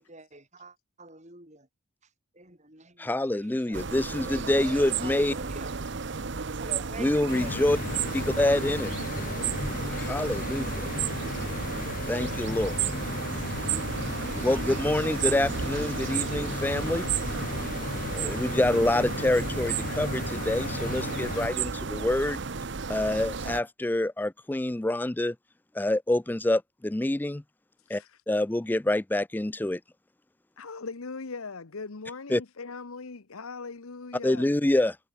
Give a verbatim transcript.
day. Hallelujah. In the name Hallelujah. This is the day you have made. We will rejoice and be glad in it. Hallelujah. Thank you, Lord. Well, good morning, good afternoon, good evening, family. Uh, we've got a lot of territory to cover today, so let's get right into the Word. Uh, after our Queen Rhonda uh, opens up the meeting, and uh, we'll get right back into it. Hallelujah. Good morning, family. Hallelujah. Hallelujah.